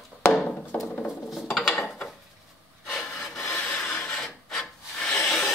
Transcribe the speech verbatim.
(no speech)